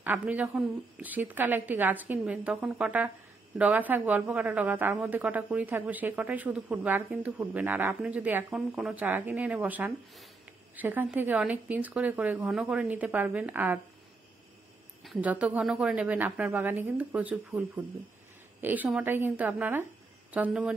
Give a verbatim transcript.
আপনি যখন শীতকালে একটি গাছ কিনবেন তখন কটা ডগা থাকবে, অল্প কটা ডগা, তার মধ্যে কটা কুড়ি থাকবে, সেই কটাই শুধু ফুটবে, আর কিন্তু ফুটবে না। আর আপনি যদি এখন কোনো চারা কিনে এনে বসান, সেখান থেকে অনেক পিঞ্চ করে করে ঘন করে নিতে পারবেন, আর যত ঘন করে নেবেন আপনার বাগানে কিন্তু প্রচুর ফুল ফুটবে। এই সময়টাই কিন্তু আপনারা চন্দ্রমল্লিকা